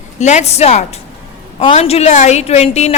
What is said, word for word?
Let's start. On July twenty-ninth